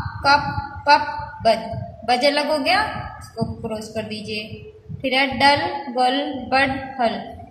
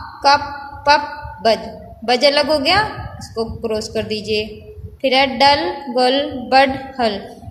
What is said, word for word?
Cup पप बज, बज अलग हो गया, इसको क्रॉस कर दीजिए। फिर है डल गुल बड हल,